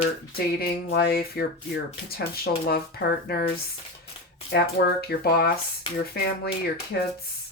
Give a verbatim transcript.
dating life, your, your potential love partners, at work, your boss, your family, your kids.